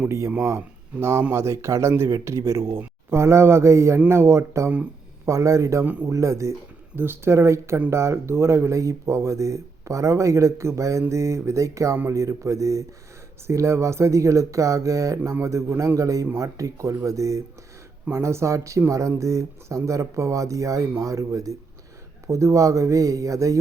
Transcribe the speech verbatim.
முடியுமா? நாம் அதை கடந்து வெற்றி பெறுவோம். பல வகை எண்ண ஓட்டம் பலரிடம் உள்ளது. துஷ்டர்களை கண்டால் தூர விலகி போவது, பறவைகளுக்கு பயந்து விதைக்காமல் இருப்பது, சில வசதிகளுக்காக நமது குணங்களை மாற்றிக்கொள்வது, மனசாட்சி மறந்து சந்தர்ப்பவாதியாய் மாறுவது. பொதுவாகவே எதையும்